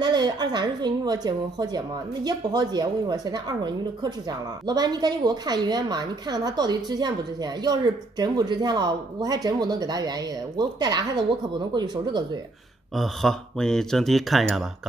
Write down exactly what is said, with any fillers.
咱这二三十岁，你说结婚好结吗？那也不好结。我跟你说，现在二手女的可值钱了。老板，你赶紧给我看一眼嘛，你看看他到底值钱不值钱。要是真不值钱了，我还真不能给他愿意的。我带俩孩子，我可不能过去受这个罪。嗯，好，我给你整体看一下吧。